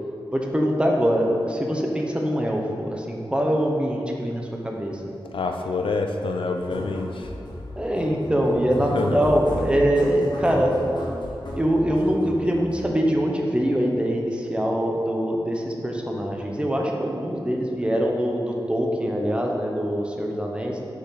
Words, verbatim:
Vou te perguntar agora, se você pensa num elfo, assim, qual é o ambiente que vem na sua cabeça? Ah, floresta, né, obviamente. É, então, e é natural. É, cara, eu, eu, não, eu queria muito saber de onde veio a ideia inicial do, desses personagens. Eu acho que alguns deles vieram do, do Tolkien, aliás, né, do Senhor dos Anéis.